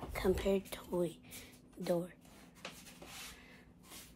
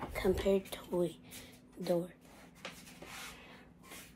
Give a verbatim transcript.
Compare toy door.